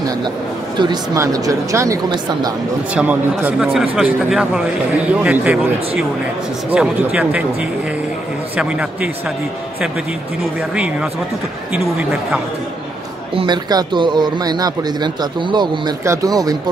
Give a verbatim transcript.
Nel tourist manager Gianni, come sta andando? Siamo all'interno. La situazione sulla città di Napoli è in netta evoluzione, siamo tutti attenti e siamo in attesa di, sempre di, di nuovi arrivi, ma soprattutto di nuovi mercati. Un mercato, ormai Napoli è diventato un luogo, un mercato nuovo, importante.